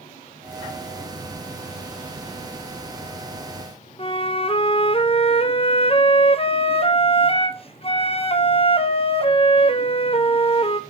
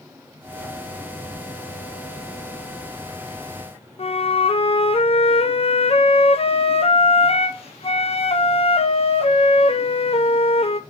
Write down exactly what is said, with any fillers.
(no speech)